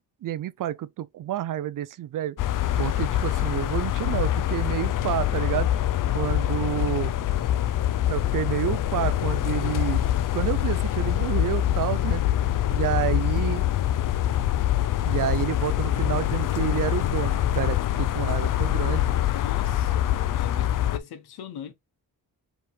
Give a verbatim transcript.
E aí me fala que eu tô com uma raiva desses velho, porque, tipo assim, eu vou mentir não, eu fiquei meio pá, tá ligado? Quando eu fiquei meio pá, quando ele, quando eu vi assim que ele morreu e tal, né? E aí, e aí ele volta no final dizendo que ele era o dono. Cara, eu fiquei com uma raiva tão grande. Nossa, é muito decepcionante.